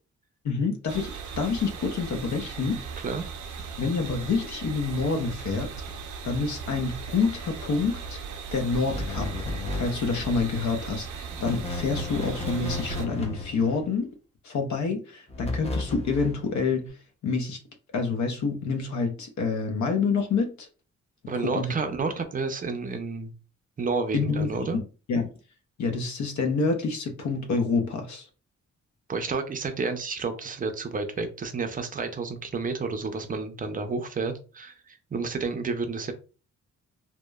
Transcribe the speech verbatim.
Mhm. Darf ich, darf ich dich kurz unterbrechen? Klar. Wenn ihr aber richtig in den Norden fährt, dann ist ein guter Punkt der Nordkap, falls du das schon mal gehört hast. Dann fährst du auch so mäßig schon an den Fjorden vorbei. Dann könntest du eventuell mäßig, also weißt du, nimmst du halt äh, Malmö noch mit Aber und Nordkap, Nordkap wäre es in, in Norwegen in dann, oder? Norwegen. Ja. Ja, das ist der nördlichste Punkt Europas. Boah, ich glaube, ich sag dir ehrlich, ich glaube, das wäre zu weit weg. Das sind ja fast dreitausend Kilometer oder so, was man dann da hochfährt. Du musst dir denken, wir würden das ja